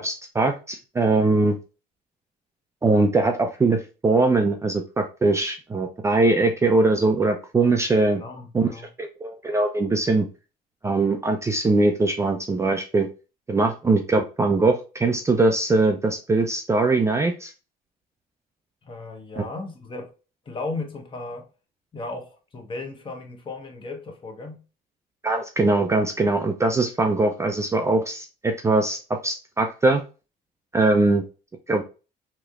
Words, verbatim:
Abstrakt. Ähm, und der hat auch viele Formen, also praktisch äh, Dreiecke oder so oder komische, komische Figuren, genau, die ein bisschen ähm, antisymmetrisch waren zum Beispiel gemacht. Und ich glaube, Van Gogh, kennst du das, äh, das Bild Starry Night? Äh, ja, so sehr blau mit so ein paar, ja, auch so wellenförmigen Formen in Gelb davor, gell? Ganz genau, ganz genau. Und das ist Van Gogh. Also es war auch s- etwas abstrakter. Ähm, ich glaube,